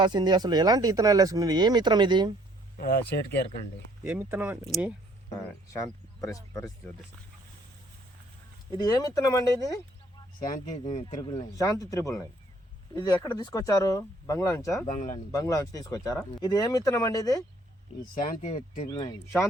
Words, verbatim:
కాసింది అసలు ఎలాంటి విత్తనాలు వేసుకున్నది? ఏమి విత్తనం ఇది? షేట్ కేర్క్ అండి. ఏమి విత్తనం అండి? శాంతి పరిస్థితి వద్దు. ఇది ఏమి విత్తనం అండి? ఇది శాంతి త్రిబుల్ నైన్. శాంతి త్రిబుల్ నైన్. ఇది ఎక్కడ తీసుకొచ్చారు? బంగ్లా నుంచా? బంగ్లా నుంచి. బంగ్లా నుంచి తీసుకొచ్చారా? ఇది ఏమి విత్తనం అండి? ఇది శాంతి త్రిబుల్ నైన్. శాంతి